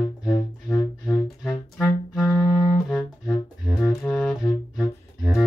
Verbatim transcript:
(no speech)